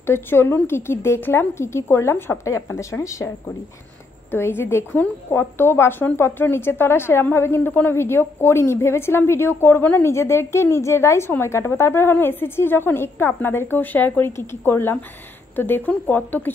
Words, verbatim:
তো চলুন কি কি দেখলাম কি কি করলাম সবটাই আপনাদের সঙ্গে শেয়ার করি। তো এই যে দেখুন কত বাসনপত্র নিচে তলা, সেরকমভাবে কিন্তু কোনো ভিডিও করিনি, ভেবেছিলাম ভিডিও করব না, নিজেদেরকে নিজেরাই সময় কাটাবো। তারপরে আমি এসেছি যখন একটু আপনাদেরকেও শেয়ার করি কি কি করলাম। তো দেখুন কত কিছু